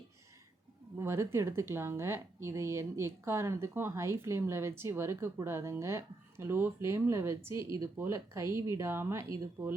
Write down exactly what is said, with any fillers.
வறுத்து எடுத்துக்கலாங்க. இதை எந் எக்காரணத்துக்கும் ஹை ஃப்ளேமில் வச்சு வறுக்கக்கூடாதுங்க. லோ ஃப்ளேமில் வச்சு இது போல் கைவிடாமல் இது போல்